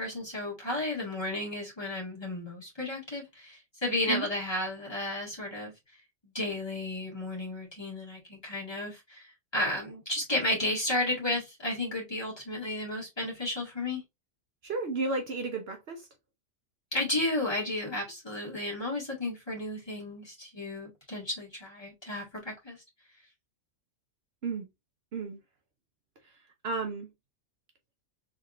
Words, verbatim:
person, so probably the morning is when I'm the most productive. So being able Mhm. to have a sort of daily morning routine that I can kind of um, just get my day started with, I think would be ultimately the most beneficial for me. Sure. Do you like to eat a good breakfast? I do, I do, absolutely. I'm always looking for new things to potentially try to have for breakfast. Mm. Mm. Um,